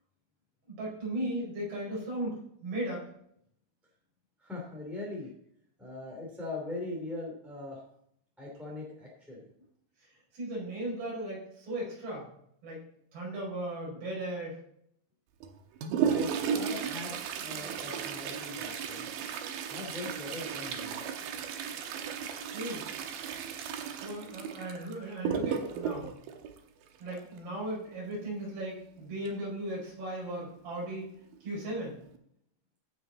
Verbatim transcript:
But to me, they kind of sound made up. Really, uh, it's a very real, uh, iconic actually. See, the names are like so extra, like Thunderbird, Bel Air. Right, I've had uh, personality that way. Not just letters and names. See, so, uh, and, look- and look at now. Like now, it, everything is like B M W X five or Audi Q seven.